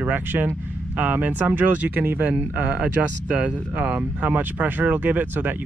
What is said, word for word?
direction. Um, and some drills you can even uh, adjust the um, how much pressure it'll give it so that you